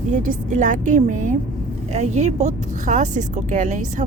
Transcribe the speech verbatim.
ये जिस इलाके में ये बहुत ख़ास इसको कह लें, इस